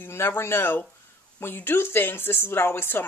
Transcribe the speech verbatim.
You never know. When you do things, this is what I always tell